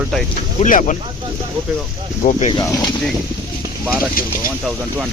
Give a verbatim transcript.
कुठले आपण गोपेगाव गोपेगाव ठीक आहे बाराशे रुपये वन थाउजंड टू हंड्रेड